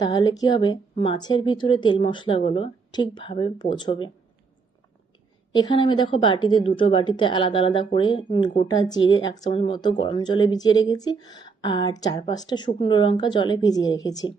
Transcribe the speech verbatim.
তাহলে কি হবে, মাছের ভিতরে তেল মশলাগুলো ঠিকভাবে পৌঁছবে। এখানে আমি দেখো বাটিতে দুটো বাটিতে আলাদা আলাদা করে গোটা জিরে এক চামচ মতো গরম জলে ভিজিয়ে রেখেছি আর চার পাঁচটা শুকনো লঙ্কা জলে ভিজিয়ে রেখেছি।